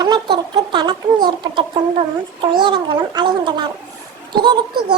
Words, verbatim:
மரணத்திற்கு தனக்கும் ஏற்பட்ட துன்பமும் துயரங்களும் அலைகின்றனர். பிறருக்கு